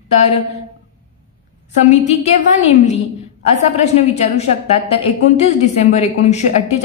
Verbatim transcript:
तर समिती केव्हा नेमली असा प्रश्न विचारू शकतात. तर एकोणतीस डिसेंबर एकोणीसशे अठ्ठेचाळीस